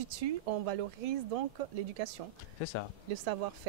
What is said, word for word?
On valorise donc l'éducation, c'est ça, le savoir-faire.